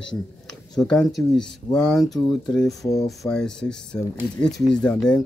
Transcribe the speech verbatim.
So count two is one, two, three, four, five, six, seven, eight. Eight wheels down. Then